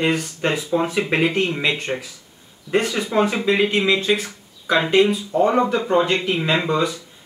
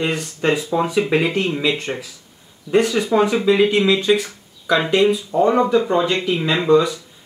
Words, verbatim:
is the responsibility matrix. This responsibility matrix contains all of the project team members